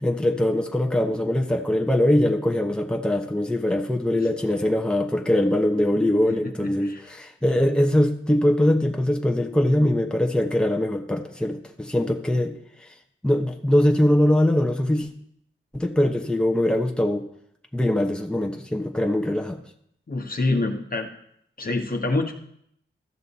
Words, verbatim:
Entre todos nos colocábamos a molestar con el balón y ya lo cogíamos a patadas como si fuera fútbol y la China se enojaba porque era el balón de voleibol. Entonces, eh, esos tipos de pasatiempos después del colegio a mí me parecían que era la mejor parte, ¿cierto? Siento que, no, no sé si uno no lo valoró lo suficiente, pero yo sigo, me hubiera gustado vivir más de esos momentos, siento que eran muy relajados. Uf, sí, me- eh, se disfruta mucho.